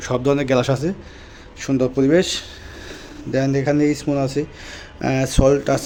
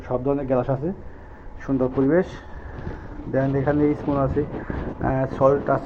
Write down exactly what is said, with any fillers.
সব ধরনের গ্লাস আছে, সুন্দর পরিবেশ। দেন এখানে স্পুন আছে, সল্ট আছে।